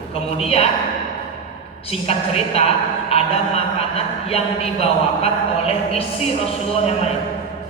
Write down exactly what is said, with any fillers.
Kemudian singkat cerita, ada makanan yang dibawakan oleh istri Rasulullah yang lain.